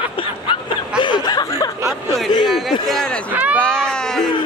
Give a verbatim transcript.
Apa dia kata dah simpan?